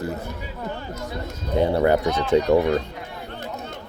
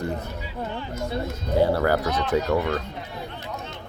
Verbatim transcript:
And the Raptors will take over.